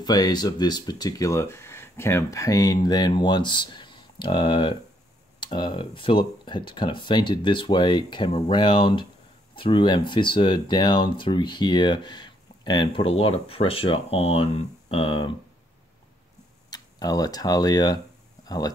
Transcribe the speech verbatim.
phase of this particular campaign then, once uh, uh, Philip had kind of feinted this way, came around through Amphissa, down through here, and put a lot of pressure on um, Alitalia,